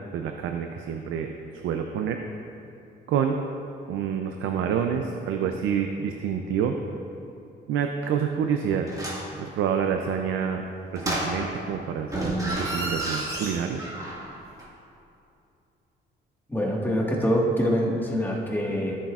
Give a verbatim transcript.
pues la carne que siempre suelo poner, con unos camarones, algo así distintivo. Me causa curiosidad. He probado la lasaña recientemente como para hacer recomendaciones culinarias. Bueno, primero que todo quiero mencionar que